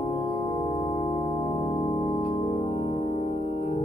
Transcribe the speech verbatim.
(no speech)